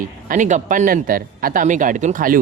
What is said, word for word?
आणि गप्पांनंतर आता आम्ही गाडीतून खाली